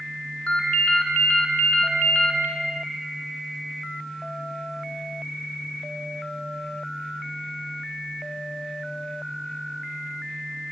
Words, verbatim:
(no speech)